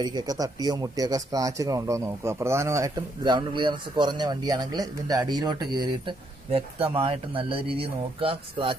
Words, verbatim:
വഴിക്കൊക്കെ തട്ടിയോ മുട്ടിയൊക്കെ സ്ക്രാച്ചുകൾ ഉണ്ടോ എന്ന് നോക്കുക. പ്രധാനമായിട്ടും ഗ്രൗണ്ട് ക്ലിയറൻസ് കുറഞ്ഞ വണ്ടിയാണെങ്കിൽ ഇതിന്റെ അടിയിലോട്ട് കയറിയിട്ട് വ്യക്തമായിട്ട് നല്ല രീതിയിൽ നോക്കുക. സ്ക്രാച്ച്